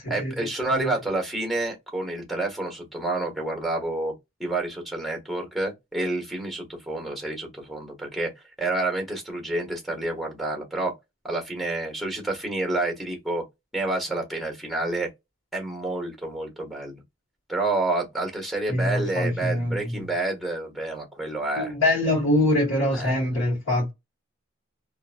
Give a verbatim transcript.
E, e sono arrivato alla fine con il telefono sotto mano che guardavo i vari social network e il film in sottofondo, la serie in sottofondo, perché era veramente struggente star lì a guardarla, però alla fine sono riuscito a finirla e ti dico, ne è valsa la pena, il finale è molto molto bello. Però altre serie Sì, non so, belle, beh, cioè, Breaking Bad, vabbè, ma quello è... bello pure, però eh, sempre il fatto.